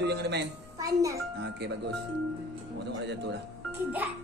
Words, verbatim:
Yang mana main? Panah. Okey, bagus. Tengok-tengok dah jatuh dah. Tidak.